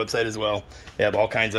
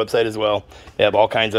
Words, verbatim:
website as well. They have all kinds of